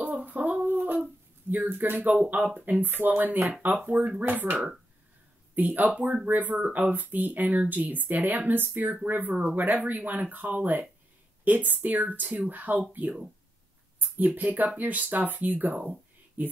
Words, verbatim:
oh, oh, you're going to go up and flow in that upward river, the upward river of the energies, that atmospheric river, or whatever you want to call it. It's there to help you. You pick up your stuff, you go.